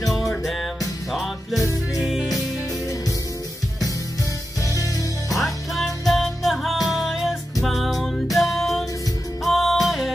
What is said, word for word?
Ignore them thoughtlessly. I climbed on the highest mountain.